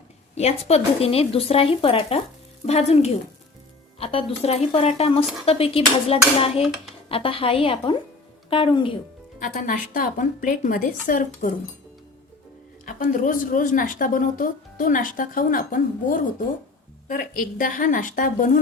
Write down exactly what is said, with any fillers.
याच पद्धतीने दुसराही पराठा भाजून घेऊ। आता दुसराही पराठा मस्तपैकी भाजला गेला आहे। आता हाही आपण काढून घेऊ। आता नाश्ता आपण प्लेटमध्ये सर्व करू। आपण रोज रोज नाश्ता बनवतो, तो नाश्ता खाऊन आपण बोर होतो, तर एकदा हा नाश्ता बनवून